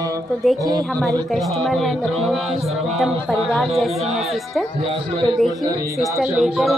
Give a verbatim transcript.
तो देखिए हमारी कस्टमर है लखनऊ की, एकदम परिवार जैसी है सिस्टर। तो देखिए सिस्टर लेकर